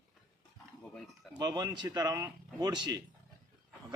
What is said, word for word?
Baban Sitaram Godse